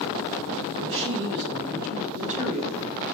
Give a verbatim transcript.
She used